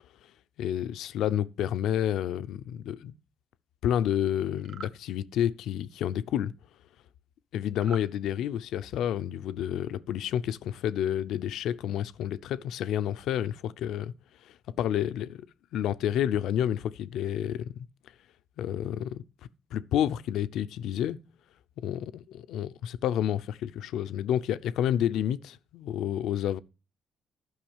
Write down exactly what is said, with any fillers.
Et cela nous permet euh, de plein de d'activités qui, qui en découlent. Évidemment, il y a des dérives aussi à ça, au niveau de la pollution. Qu'est-ce qu'on fait de- des déchets? Comment est-ce qu'on les traite? On sait rien en faire une fois que, à part les- les- l'enterrer, l'uranium, une fois qu'il est euh, plus, plus pauvre, qu'il a été utilisé, on ne sait pas vraiment en faire quelque chose. Mais donc, il y a, il y a quand même des limites aux, aux av-